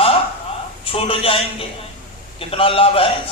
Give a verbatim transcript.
छूट जाएंगे। कितना लाभ है।